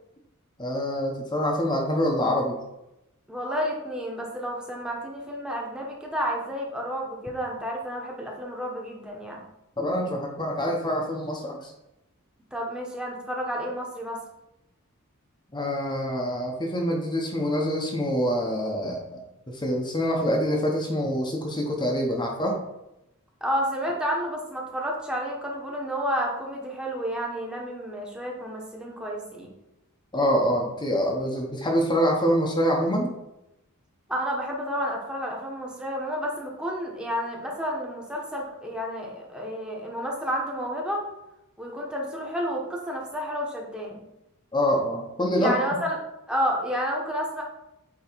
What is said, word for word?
آه تتفرج على فيلم أجنبي ولا عربي؟ والله الاتنين، بس لو سمعتني فيلم اجنبي كده عايزاه يبقى رعب كده، انت عارف انا بحب الافلام الرعب جدا يعني. طب أنا مش بحب، أنا عايز أتفرج على فيلم مصري أحسن. طب ماشي، يعني تتفرج على ايه مصري مثلا؟ آه في فيلم جديد اسمه نازل اسمه آه في السينما في العيد اللي فات اسمه سيكو سيكو تقريبا، عارفه؟ اه سمعت عنه بس ما اتفرجتش عليه، وكانوا بيقولوا ان هو كوميدي حلو يعني، لامم شوية ممثلين كويسين. اه اه تي- آه، بتحب تتفرج على الأفلام المصرية عموما؟ انا بحب طبعا اتفرج على الافلام المصريه عموما، بس بتكون يعني مثلا المسلسل يعني إيه، الممثل عنده موهبه ويكون تمثيله حلو والقصه نفسها حلوه وشداني. اه اه كل ده. يعني مثلا اه يعني أنا ممكن اسمع